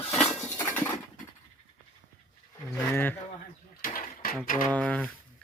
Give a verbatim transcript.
અને